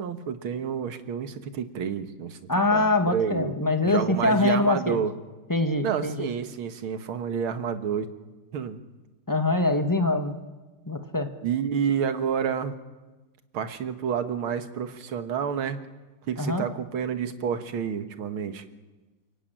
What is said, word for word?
Não, pô, eu tenho acho que um e setenta e três, um e setenta e quatro, Ah, por bota fé. aí. Mas mesmo Jogo assim tem mais de arranha no basquete. armador. Entendi, Não, entendi. sim, sim, sim, em forma de armador. Aham, e aí desenrola. Bota fé. E agora, partindo pro lado mais profissional, né? O que que você tá Aham. acompanhando de esporte aí ultimamente?